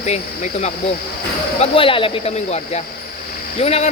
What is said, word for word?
May tumakbo. Pag wala, lapitan mo yung gwardiya. Yung naka